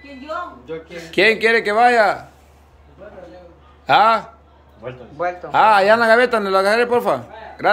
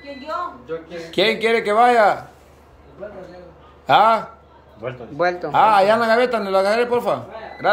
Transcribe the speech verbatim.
¿Quién, yo? Yo quiero... ¿Quién quiere que vaya? ¿Ah? Vuelto. Vuelto. Ah, allá en la gaveta, ¿me lo agarré, porfa? Gracias.